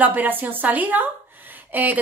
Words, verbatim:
la operación salida, eh, que